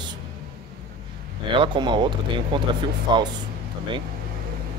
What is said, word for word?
Ela, como a outra, tem um contrafio falso também.